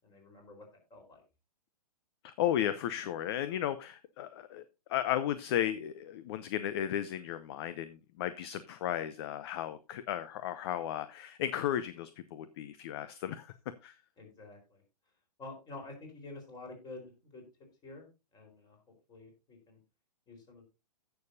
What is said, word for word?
and they remember what that felt like. Oh yeah, for sure. And you know, uh, I, I would say uh, once again, it, it is in your mind, and you might be surprised uh, how c- uh, or how uh, encouraging those people would be if you ask them. Exactly. Well, you know, I think you gave us a lot of good good tips here, and uh, hopefully we can use some of